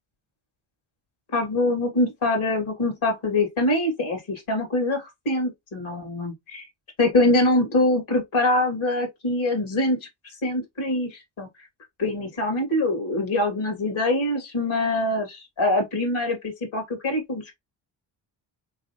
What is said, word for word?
Pá, vou, vou começar a, vou começar a fazer isso. Também é assim, isto é uma coisa recente, não, por isso é que eu ainda não estou preparada aqui a duzentos por cento para isto. Porque inicialmente eu, eu vi algumas ideias, mas a, a primeira, a principal que eu quero é aquilo dos